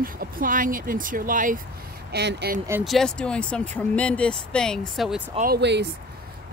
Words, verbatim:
applying it into your life and, and, and just doing some tremendous things. So it's always